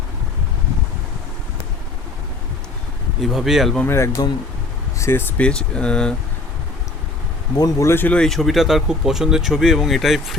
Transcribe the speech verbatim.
এইভাবেই অ্যালবামের একদম শেষ পেজ। বোন বলেছিল এই ছবিটা তার খুব পছন্দের ছবি এবং এটাই